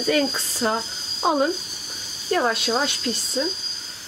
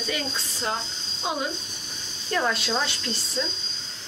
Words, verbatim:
En kısa alın. Yavaş yavaş pişsin.